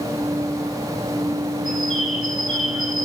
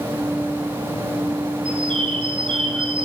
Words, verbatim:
(no speech)